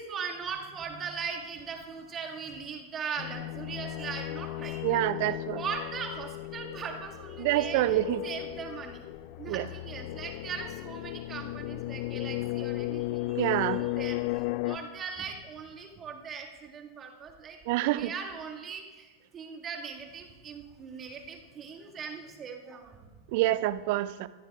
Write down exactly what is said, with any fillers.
Why not for the like in the future we live the luxurious life, not like that. Yeah, that's what. For the hospital purpose only That's they only. save the money, Yes. nothing else. Like there are so many companies like L I C or anything they Yeah. do there, or they are like only for the accident purpose. Like they are only think the negative im- negative things and save the money. Yes, of course.